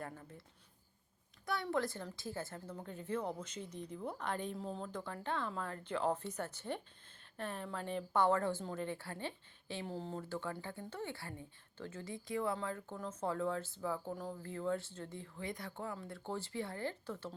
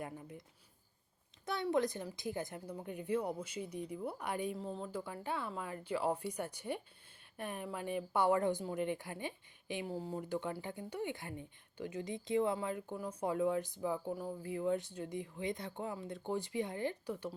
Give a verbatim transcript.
জানাবে। তো আমি বলেছিলাম ঠিক আছে, আমি তোমাকে রিভিউ অবশ্যই দিয়ে দিব। আর এই মোমোর দোকানটা আমার যে অফিস আছে মানে পাওয়ার হাউস মোড়ের এখানে, এই মোমোর দোকানটা কিন্তু এখানে। তো যদি কেউ আমার কোনো ফলোয়ার্স বা কোনো ভিউয়ার্স যদি হয়ে থাকো আমাদের কোচবিহারের, তো